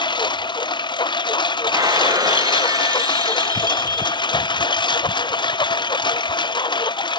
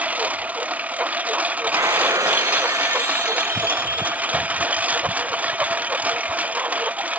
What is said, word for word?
(no speech)